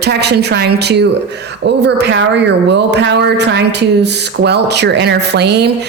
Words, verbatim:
protection, trying to overpower your willpower, trying to squelch your inner flame.